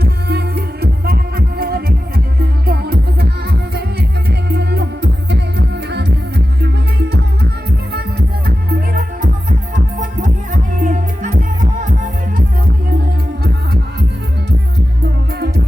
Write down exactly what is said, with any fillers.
(no speech)